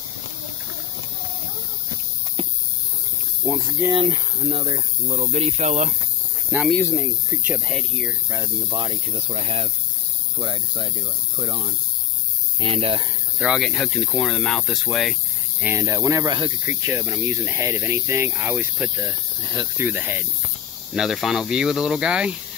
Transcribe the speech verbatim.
Once again, another little bitty fella. Now I'm using a creek chub head here rather than the body because that's what I have. That's what I decided to uh, put on. And uh, they're all getting hooked in the corner of the mouth this way. And uh, whenever I hook a creek chub and I'm using the head of anything, I always put the, the hook through the head. Another final view of the little guy.